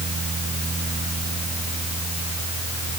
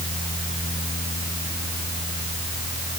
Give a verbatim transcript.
(no speech)